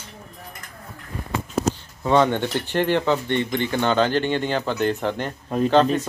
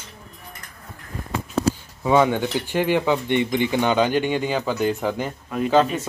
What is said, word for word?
हवाने दे पिछे भी आप बरीक बरीक नाड़ां जिहड़ियां ਦੀਆਂ ਆਪਾਂ ਦੇ ਸਕਦੇ ਹਾਂ। काफी